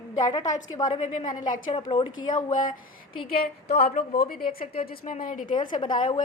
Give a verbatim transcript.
data types के बारे में भी मैंने लेक्चर अपलोड किया हुआ है, ठीक है, तो आप लोग वो भी देख सकते हो जिसमें मैंने डिटेल से बनाया हुआ है